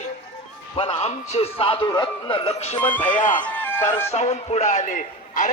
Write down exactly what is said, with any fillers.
पण आमचे साधू रत्न लक्ष्मण भैया सरसावून पुढे आले.